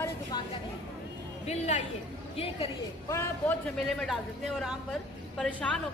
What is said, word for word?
हमारे दुकानदार बिल लाइए, ये करिए, बड़ा बहुत झमेले में डाल देते हैं और आम पर परेशान हो